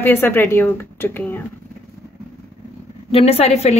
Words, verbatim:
ये सब रेडी हो चुकी हैं। जब हमने सारी फिलिंग